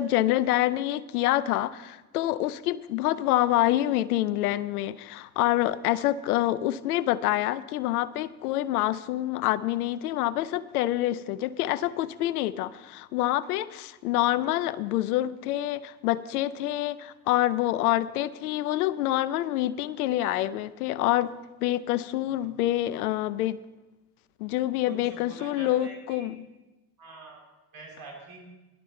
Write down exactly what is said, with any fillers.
General Dyer ने ये किया था तो उसकी बहुत वाहवाही हुई थी इंग्लैंड में। और ऐसा उसने बताया कि वहाँ पे कोई मासूम आदमी नहीं थे, वहाँ पे सब टेररिस्ट थे, जबकि ऐसा कुछ भी नहीं था। वहाँ पे नॉर्मल बुज़ुर्ग थे, बच्चे थे और वो औरतें थी, वो लोग नॉर्मल मीटिंग के लिए आए हुए थे और बेकसूर बे बे जो भी है बेकसूर लोग को। हाँ, बैसाखी